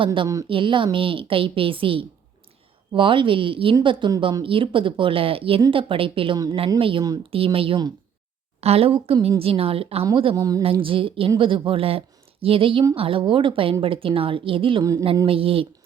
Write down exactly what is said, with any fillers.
பந்தம் எல்லாமே கைபேசி. வாழ்வில் இன்பத் துன்பம் இருப்பது போல எந்த படைப்பிலும் நன்மையும் தீமையும். அளவுக்கு மிஞ்சினால் அமுதமும் நஞ்சு என்பது போல எதையும் அளவோடு பயன்படுத்தினால் எதிலும் நன்மையே.